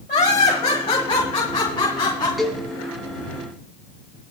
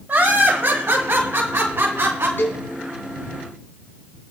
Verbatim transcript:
(no speech)